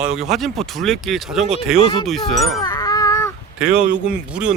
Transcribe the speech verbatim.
아, 여기 화진포 둘레길 자전거 대여소도 있어요. 대여 요금이 무료.